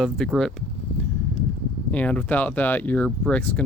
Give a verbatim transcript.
of the grip. And without that, your brick's going